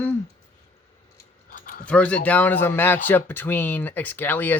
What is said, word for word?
Throws it down as a matchup between Excalius